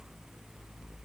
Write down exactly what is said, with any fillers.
(no speech)